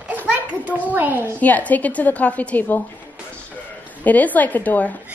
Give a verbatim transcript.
It's like a doorway. Yeah, take it to the coffee table. It is like a door.